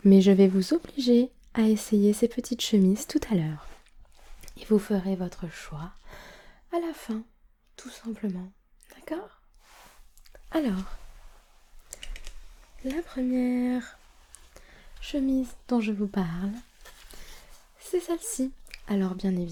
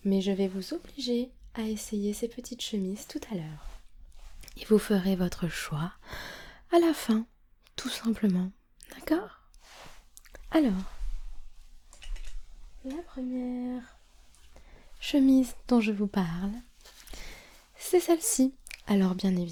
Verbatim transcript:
Mais je vais vous obliger à essayer ces petites chemises tout à l'heure. Et vous ferez votre choix à la fin, tout simplement. D'accord ? Alors, la première chemise dont je vous parle, c'est celle-ci. Alors bien évidemment,